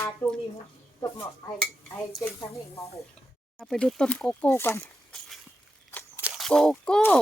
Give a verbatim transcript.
ตัวนี้มันจบหมดไอ้ไอ้เจนชั้นหนึ่งม.หกไปดูต้นโกโก้ก่อนโกโก้